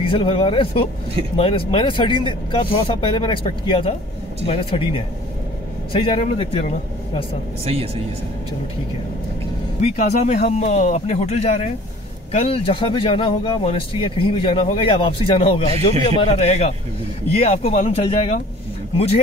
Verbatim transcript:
Diesel भरवा रहे हैं तो माइनस माइनस थर्टीन का थोड़ा सा पहले मैंने एक्सपेक्ट किया था, माइनस थर्टीन है। सही जा रहे हैं हम लोग, देखते रहना रास्ता। सही है सही है सर, चलो ठीक है। अभी काजा में हम अपने होटल जा रहे हैं। कल जहाँ भी जाना होगा, मोनेस्ट्री या कहीं भी जाना होगा या वापसी जाना होगा, जो भी हमारा रहेगा ये आपको मालूम चल जाएगा। मुझे